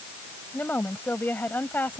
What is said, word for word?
In a moment Sylvia had unfastened